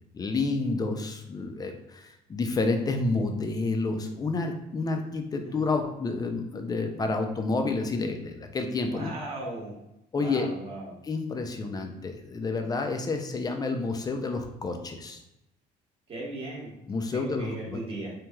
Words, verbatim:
lindos, eh, diferentes modelos, una una arquitectura de de para automóviles, y de de de aquel tiempo, ¿no? Wow, Oye, wow. impresionante, de verdad, ese se llama el Museo de los Coches, Qué bien. Museo Tengo de que los ir algún Coches. día.